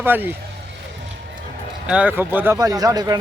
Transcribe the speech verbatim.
ਭਾਜੀ ਇਹ ਵੇਖੋ ਬੋਦਾ ਭਾਜੀ ਸਾਡੇ ਪਿੰਡ